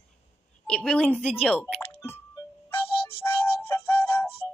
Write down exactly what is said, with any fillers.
It ruins the joke.